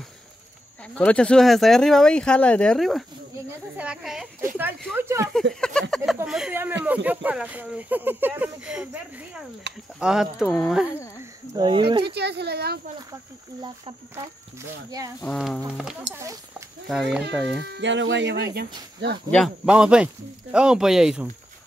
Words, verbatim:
Colocha, subes hasta ahí arriba, ve, y jala desde arriba. ¿Y en eso se va a caer? Está el chucho. Es como si ya me movió para la crónica. Ustedes no me quieren ver, díganme. Ah, toma. Ahí, el chucho ya se lo llevan para la, la capital. Ya. Ah. ¿Cómo sabes? Está bien, está bien. Ya lo voy a llevar ya. Ya, ya vamos, pues. Vamos, pues, Jason.